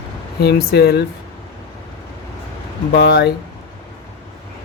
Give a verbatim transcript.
himself by